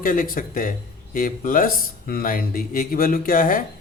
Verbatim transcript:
क्या लिख सकते हैं, ए प्लस नाइन डी। ए की वैल्यू क्या है,